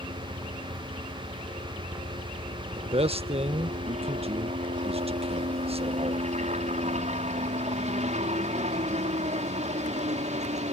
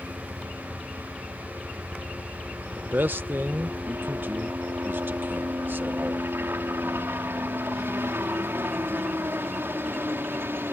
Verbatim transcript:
The best thing we can do is to camp, said Harry.